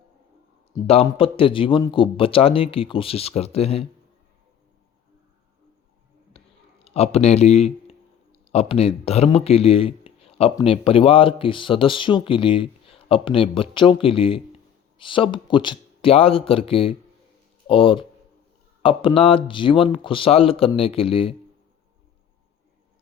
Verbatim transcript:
दाम्पत्य जीवन को बचाने की कोशिश करते हैं। अपने लिए, अपने धर्म के लिए, अपने परिवार के सदस्यों के लिए, अपने बच्चों के लिए सब कुछ त्याग करके और अपना जीवन खुशहाल करने के लिए